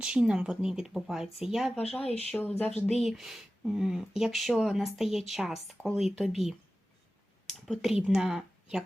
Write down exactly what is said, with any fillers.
чином вони відбуваються. Я вважаю, що завжди, якщо настає час, коли тобі потрібна